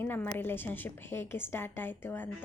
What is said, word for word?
ನಮ್ಮ ರಿಲೇಷನ್ಶಿಪ್ ಹೇಗೆ ಸ್ಟಾರ್ಟ್ ಆಯಿತು ಅಂತ